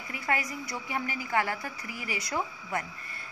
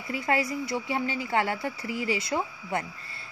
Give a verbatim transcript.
Sacrificing जो कि हमने निकाला था थ्री रेशो वन।